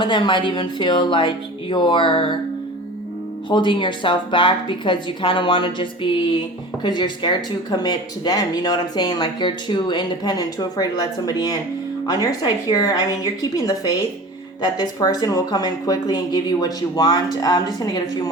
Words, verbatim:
Some of them might even feel like you're holding yourself back because you kind of want to just be, because you're scared to commit to them. You know what I'm saying? Like you're too independent, too afraid to let somebody in. On your side here, I mean, you're keeping the faith that this person will come in quickly and give you what you want. I'm just going to get a few more.